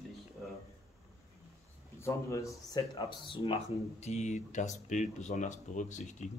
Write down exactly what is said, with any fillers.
Äh, besondere Setups zu machen, die das Bild besonders berücksichtigen.